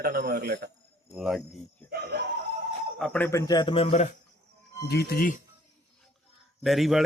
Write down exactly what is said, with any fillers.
ਮਗਰ ਲੈਟ ਲੱਗ ਗਈ। ਆਪਣੇ ਪੰਚਾਇਤ ਮੈਂਬਰ ਜੀਤ ਜੀ ਡੈਰੀ ਵਾਲੇ